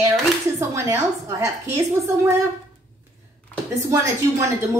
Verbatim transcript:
married to someone else or have kids with someone else, this one that you wanted to move